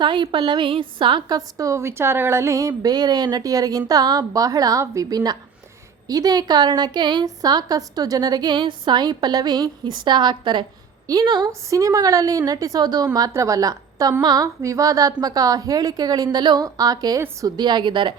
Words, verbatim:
ಸಾಯಿ ಪಲ್ಲವಿ ಸಾಕಷ್ಟು ವಿಚಾರಗಳಲ್ಲಿ ಬೇರೆ ನಟಿಯರಿಗಿಂತ ಬಹಳ ವಿಭಿನ್ನ. ಇದೇ ಕಾರಣಕ್ಕೆ ಸಾಕಷ್ಟು ಜನರಿಗೆ ಸಾಯಿ ಪಲ್ಲವಿ ಇಷ್ಟ ಆಗ್ತಾರೆ. ಇನ್ನು ಸಿನಿಮಾಗಳಲ್ಲಿ ನಟಿಸೋದು ಮಾತ್ರವಲ್ಲ, ತಮ್ಮ ವಿವಾದಾತ್ಮಕ ಹೇಳಿಕೆಗಳಿಂದಲೂ ಆಕೆ ಸುದ್ದಿಯಾಗಿದ್ದಾರೆ.